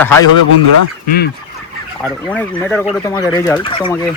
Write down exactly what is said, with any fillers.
High হবে বন্ধুরা। হুম আর অনেক ম্যাটার করে তোমাকে রেজাল্ট, তোমাকে